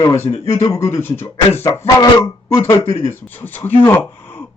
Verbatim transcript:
사랑하시는 유튜브 구독 신청 앤 싹 팔로우 부탁드리겠습니다. 서, 석유야